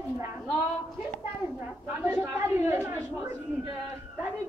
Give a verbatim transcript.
No, przestań, no, że stary nie masz musi.